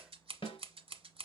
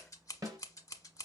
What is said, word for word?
(no speech)